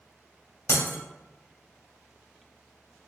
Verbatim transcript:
(no speech)